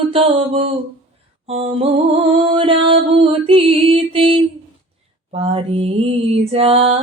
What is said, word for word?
তব অমরাবতীতে পারি যা।